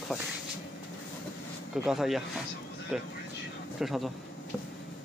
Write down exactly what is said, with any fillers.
靠下，跟刚才一样，对，正常做。